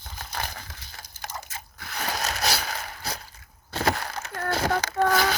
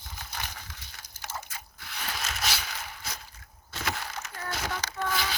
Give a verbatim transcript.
Papa.